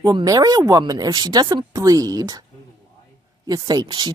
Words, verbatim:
will marry a woman if she doesn't bleed. You think she